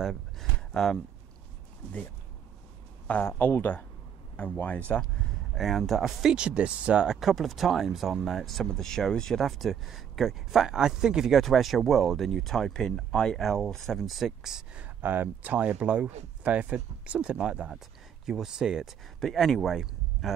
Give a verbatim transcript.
um, the uh, older and wiser. And uh, I've featured this uh, a couple of times on uh, some of the shows. You'd have to go. In fact, I think if you go to Airshow World and you type in I L seventy-six um, tyre blow Fairford, something like that, you will see it. But anyway,